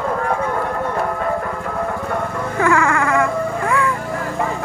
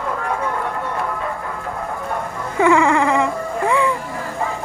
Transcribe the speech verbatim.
(no speech)